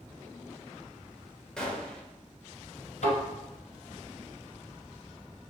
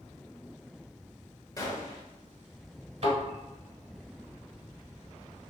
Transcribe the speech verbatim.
(no speech)